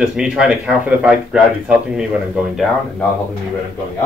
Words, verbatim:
Just me trying to account for the fact that gravity's helping me when I'm going down and not helping me when I'm going up.